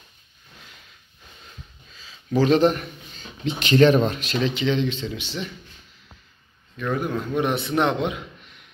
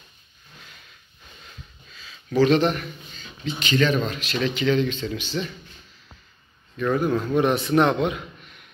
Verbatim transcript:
Burada da bir kiler var. Şöyle kileri göstereyim size. Gördün mü? Burası ne yapar?